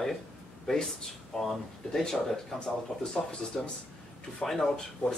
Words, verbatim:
based on the data that comes out of the software systems to find out what